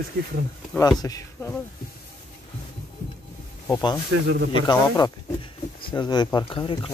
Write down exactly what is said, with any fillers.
Lasă-și. Opa, e cam aproape. Senzor de parcare.